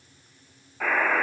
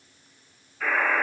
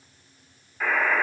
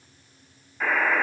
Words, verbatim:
(no speech)